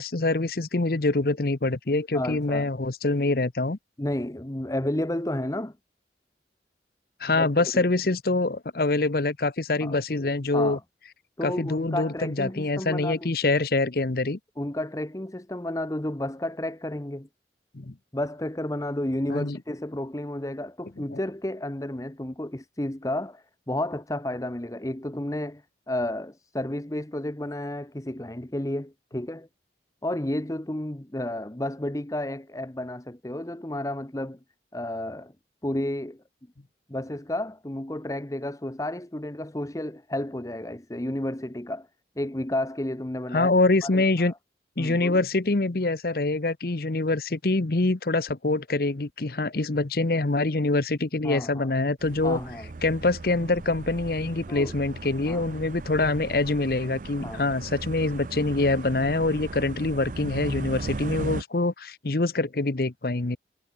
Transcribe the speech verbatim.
Services की मुझे ज़रूरत नहीं पड़ती है क्योंकि अच्छा, मैं हॉस्टल में ही रहता हूँ। नहीं अवेलेबल तो है ना? हाँ, बस ऐसे- सर्विसेज तो अवेलेबल है, काफ़ी सारी हाँ बसेज हैं जो हाँ, तो काफ़ी दूर उनका दूर तक ट्रैकिंग जाती हैं, सिस्टम ऐसा नहीं बना है दो। कि शहर शहर के अंदर ही। उनका ट्रैकिंग सिस्टम बना दो जो बस का ट्रैक करेंगे। बस ट्रैकर बना दो, हाँ जी। यूनिवर्सिटी से प्रोक्लेम हो जाएगा, तो फ्यूचर के अंदर में तुमको इस चीज का बहुत अच्छा फायदा मिलेगा। एक तो तुमने सर्विस बेस्ड प्रोजेक्ट बनाया है किसी क्लाइंट के लिए, ठीक है। और ये जो तुम बस बडी का एक ऐप बना सकते हो जो तुम्हारा मतलब अ, पूरी बसेस का तुमको ट्रैक देगा, सो सारे स्टूडेंट का सोशल हेल्प हो जाएगा, इससे यूनिवर्सिटी का एक विकास के लिए तुमने हाँ, बनाया और इसमें तुम्हारे। यून, हम्म, बोलो। यूनिवर्सिटी में भी ऐसा रहेगा कि यूनिवर्सिटी भी थोड़ा सपोर्ट करेगी कि हाँ, इस बच्चे ने हमारी यूनिवर्सिटी के लिए हाँ ऐसा हाँ बनाया है, तो जो हाँ हाँ, कैंपस के अंदर कंपनी आएंगी तो प्लेसमेंट के लिए हाँ उनमें भी थोड़ा हमें एज मिलेगा कि हाँ, हाँ सच में इस बच्चे ने ये ऐप बनाया है और ये करंटली वर्किंग है यूनिवर्सिटी में, वो उसको यूज करके भी देख पाएंगे।